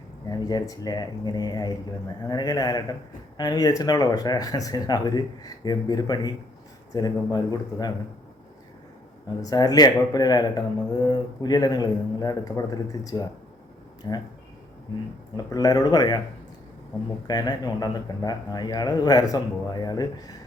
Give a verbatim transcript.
ഞാൻ വിചാരിച്ചില്ല ഇങ്ങനെ ആയിരിക്കുമെന്ന്. അങ്ങനെയൊക്കെ ലാലേട്ടൻ അങ്ങനെ വിചാരിച്ചിട്ടുണ്ടാവുള്ളൂ. പക്ഷേ അവർ ഗംഭീര പണി ചെലങ്കന്മാർ കൊടുത്തതാണ്. അത് സാരില്ല, കുഴപ്പമില്ല ലാലേട്ടൻ, നമുക്ക് പുലിയല്ല നിങ്ങൾ, നിങ്ങൾ അടുത്ത പടത്തിൽ തിരിച്ചു പോവാം. ഏഹ് നമ്മളെ പിള്ളേരോട് പറയാം, മമ്മൂക്കാനെ ഞോണ്ടാൻ നിൽക്കണ്ട, അയാൾ വേറെ സംഭവം, അയാൾ